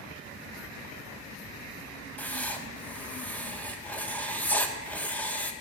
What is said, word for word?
(no speech)